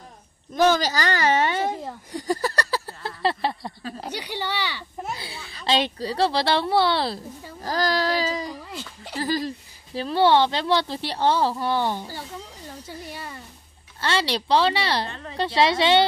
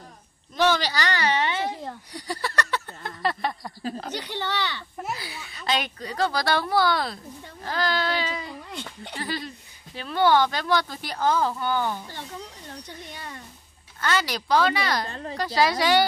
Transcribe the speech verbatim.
Mô vậy ai? Chứ khi lo à? Ai cưới có vào đâu mơ? Để mua, bé mua tụi chị ó hả? Lâu có lâu cho lia. À để bao nè, có sai sai.